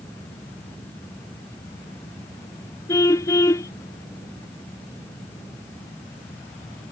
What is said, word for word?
(no speech)